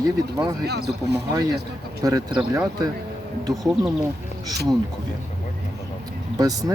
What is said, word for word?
Є відвага і допомагає перетравляти духовному шлункові. Без